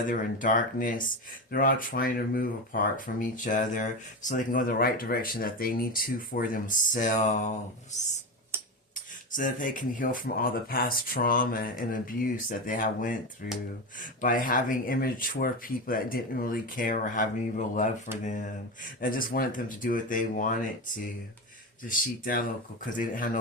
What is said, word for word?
in darkness. They're all trying to move apart from each other so they can go the right direction that they need to for themselves, so that they can heal from all the past trauma and abuse that they have went through by having immature people that didn't really care or have any real love for them, that just wanted them to do what they wanted to, to sheet their local because they didn't have no